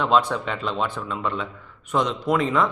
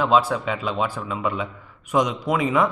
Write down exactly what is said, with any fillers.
WhatsApp catalogue WhatsApp நம்பரில். So அதுக்கு போனீங்கன்னா